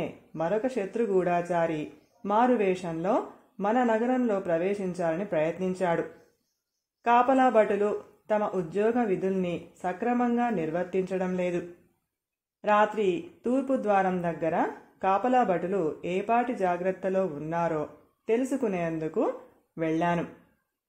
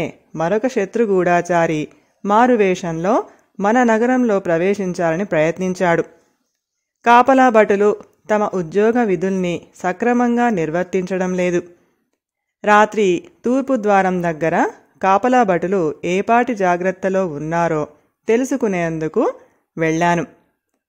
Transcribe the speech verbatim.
మరొక శత్రు గూఢాచారి మారువేషంలో మన నగరంలో ప్రవేశించాలని ప్రయత్నించాడు. కాపలా భటులు తమ ఉద్యోగ విధుల్ని సక్రమంగా నిర్వర్తించడం లేదు. రాత్రి తూర్పు ద్వారం దగ్గర కాపలా భటులు ఏపాటి జాగ్రత్తలో ఉన్నారో తెలుసుకునేందుకు వెళ్ళాను.